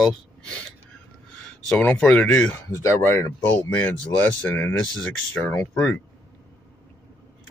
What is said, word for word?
So without further ado, let's dive right into Boatman's lesson, and this is external fruit.